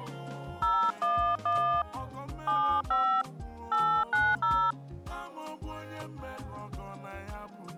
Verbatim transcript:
(no speech)